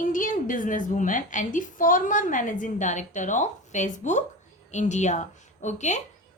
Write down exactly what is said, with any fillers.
Indian businesswoman and the former managing director of Facebook India. Okay.